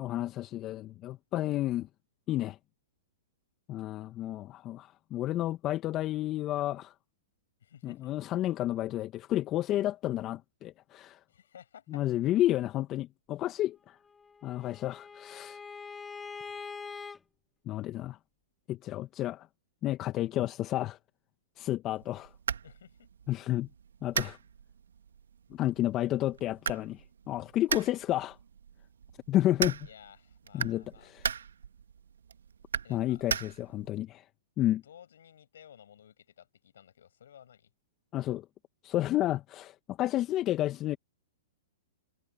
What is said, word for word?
お話させていただいたやっぱり、いいね。うん、もう、俺のバイト代は、ね、俺のさんねんかんのバイト代って福利厚生だったんだなって。マジビビるよね、本当に。おかしい。あの会社。今までな、えっちらおっちら、ね、家庭教師とさ、スーパーと、あと、短期のバイト取ってやってたのに。あ、福利厚生っすか。いやー、まあ、まあいい会社ですよ、本当に。うん。同時に似たようなものを受けてたって聞いたんだけど、それは何？あ、そう。それは、会社説明会、会社説明